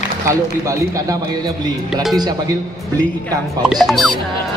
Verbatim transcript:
Kalau di Bali karena manggilnya beli, berarti saya panggil beli ikan Fauzi.